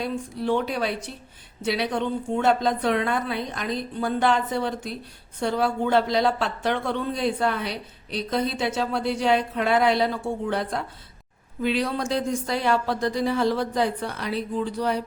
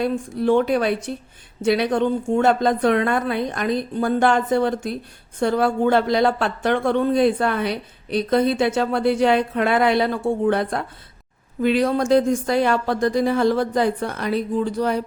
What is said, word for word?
Times low ठेवायची, जेणेकरून गूळ आपला जळणार नाही आणि मंद आचेवरती सर्व गूळ आपल्याला पातळ करून घ्यायचा आहे. एकही त्याच्यामध्ये जे आहे खडा राहायला नको गुळाचा. व्हिडिओमध्ये दिसतंय या पद्धतीने हलवत जायचं आणि गूळ जो आहे